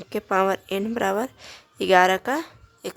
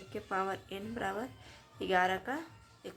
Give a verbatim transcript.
के power N बराबर ग्यारह का